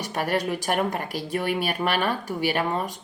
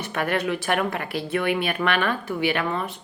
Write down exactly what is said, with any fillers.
Mis padres lucharon para que yo y mi hermana tuviéramos